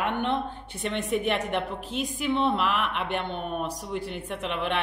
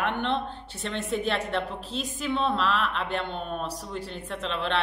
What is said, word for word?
Anno. Ci siamo insediati da pochissimo, ma abbiamo subito iniziato a lavorare